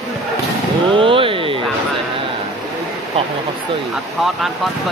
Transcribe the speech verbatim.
Ôi. Họ họ sơi. Thọt ban thọt